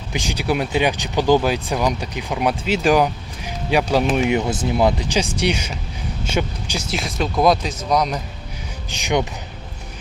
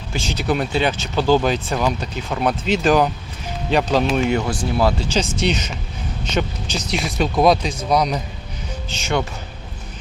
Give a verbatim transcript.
Пишіть у коментарях, чи подобається вам такий формат відео. Я планую його знімати частіше, щоб частіше спілкуватись з вами, щоб